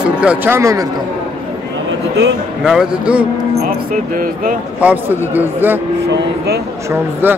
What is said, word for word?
Surka, چند نمر کن؟ نود و دو نود و دو هفتصد و دوازده هفتصد و دوازده شانزده شانزده